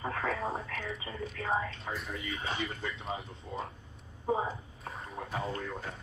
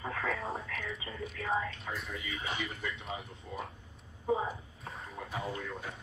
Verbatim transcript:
I'm afraid what my parents are going to be like. Are, are you, have you been victimized before? What? What, how old were you when that